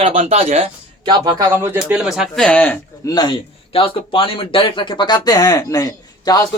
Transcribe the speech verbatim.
बनता है। क्या भक्का हम लोग जो तेल में छांकते हैं? नहीं। क्या उसको पानी में डायरेक्ट रख के पकाते हैं? नहीं। क्या उसको